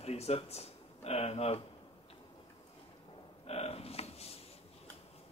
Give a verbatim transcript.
preset. Uh, now, um,